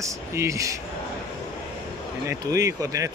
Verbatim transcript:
y tenés tu hijo, tenés